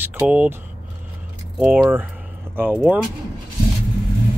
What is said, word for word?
cold or uh, warm.